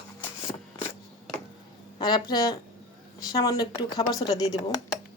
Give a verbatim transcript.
আর আপনারা সামান্য একটু খাবার সোডা দিয়ে দেব।